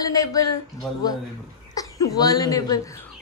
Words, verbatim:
vulnerable vulnerable vulnerable